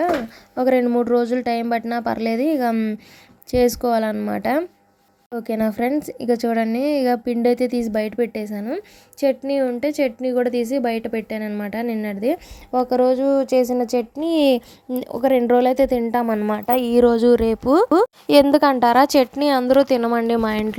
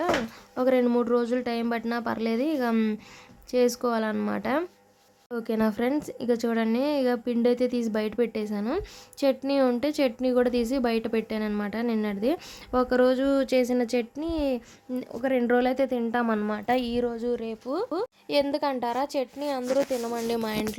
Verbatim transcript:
ఒక రెండు మూడు రోజులు టైం పట్టినా పర్లేదు, ఇక చేసుకోవాలన్నమాట. ఓకేనా ఫ్రెండ్స్, ఇక చూడండి, ఇక పిండి అయితే తీసి బయట పెట్టేశాను. చట్నీ ఉంటే చట్నీ కూడా తీసి బయట పెట్టాను అనమాట నిన్నటిది. ఒకరోజు చేసిన చట్నీ ఒక రెండు రోజులు అయితే తింటామన్నమాట, ఈరోజు రేపు. ఎందుకంటారా, చట్నీ అందరూ తినమండి మా ఇంట్లో.